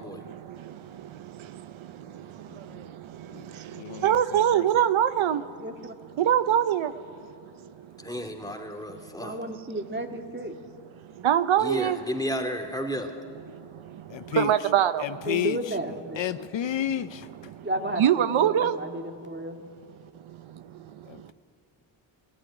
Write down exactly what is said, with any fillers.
Oh, hey, you don't know him. You don't go here. Dang, he modded or fuck. I want to see a magic trick. Don't go yeah, here. Yeah, get me out of there. Hurry up. And Peach. Put him at the bottom. And Peach. And Peach. You removed him?